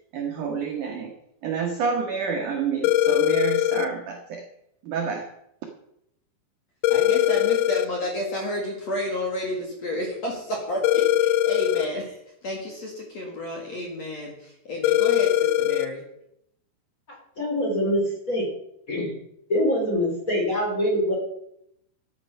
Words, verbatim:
and holy name. And I saw Mary unmute, so Mary, sorry about that. Bye-bye. I guess I missed that, Mother. I guess I heard you praying already in the spirit. I'm sorry. Amen. Thank you, Sister Kimbra. Amen. Amen. Go ahead, Sister Mary. That was a mistake. It was a mistake. I really was.